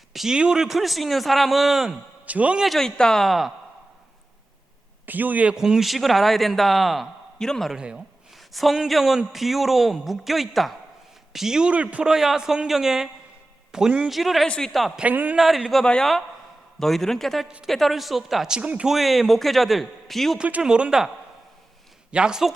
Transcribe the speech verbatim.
비유를 풀 수 있는 사람은 정해져 있다. 비유의 공식을 알아야 된다. 이런 말을 해요. 성경은 비유로 묶여 있다. 비유를 풀어야 성경의 본질을 알 수 있다. 백날 읽어봐야 너희들은 깨달, 깨달을 수 없다. 지금 교회의 목회자들 비유 풀 줄 모른다. 약속